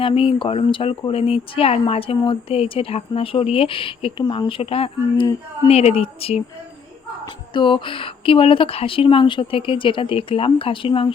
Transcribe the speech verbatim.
আমি গরম জল করে নিচ্ছি আর মাঝে মধ্যে এই যে ঢাকনা সরিয়ে একটু মাংসটা নেড়ে দিচ্ছি। তো কি বলো তো, খাসির মাংস থেকে যেটা দেখলাম, খাসির মাংস